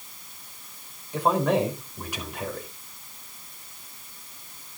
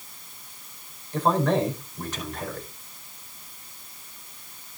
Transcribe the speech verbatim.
"If I may," returned Harry.